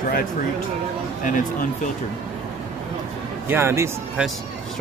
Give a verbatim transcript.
dried fruit, and it's unfiltered. Yeah, at least has